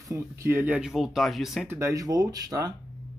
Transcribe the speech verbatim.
que ele é de voltagem de cento e dez volts, tá?